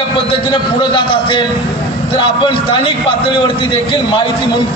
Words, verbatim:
पद्धतीने पुढे जात असेल तर आपण स्थानिक पातळीवरती देखील माहिती म्हणून